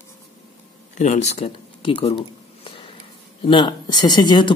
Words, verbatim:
এর whole square কি করব না শেষে যেহেতু